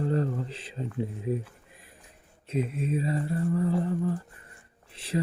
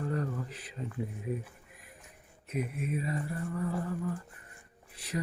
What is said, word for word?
Şenleri,